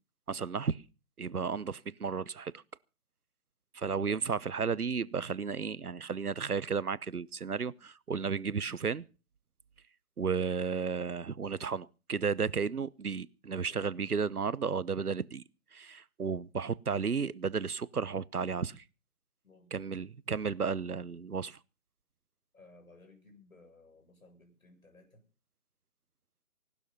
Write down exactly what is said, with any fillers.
عسل نحل يبقى انضف مية مرة لصحتك. فلو ينفع في الحالة دي يبقى خلينا ايه يعني خلينا اتخيل كده معاك السيناريو. قلنا بنجيب الشوفان و... ونطحنه كده، ده كأنه دقيق. انا بشتغل بيه كده النهارده، اه ده بدل الدقيق، وبحط عليه بدل السكر هحط عليه عسل. كمل كمل بقى ال- الوصفة. آه بعدين بتجيب آه، مثلا بيضتين تلاتة